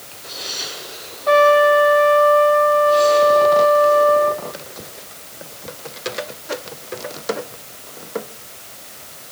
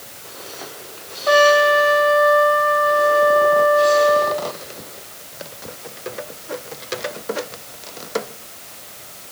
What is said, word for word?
(no speech)